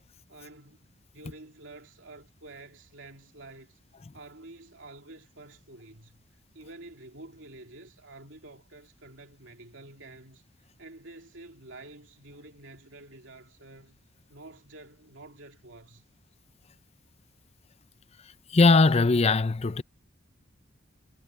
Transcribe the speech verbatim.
And during floods, earthquakes, landslides, army is always first to reach. Even in remote villages, army doctors conduct medical camps and they save lives during natural disasters, not just, not just wars. Yeah, Ravi, I am totally